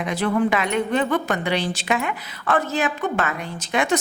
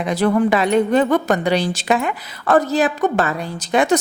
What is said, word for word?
जो हम डाले हुए हैं वो पंद्रह इंच का है और ये आपको बारह इंच का है। तो